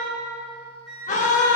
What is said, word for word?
(no speech)